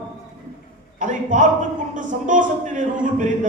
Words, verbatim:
அதை பார்த்து கொண்டு சந்தோஷத்திலே ரூஹு பிரிந்தது.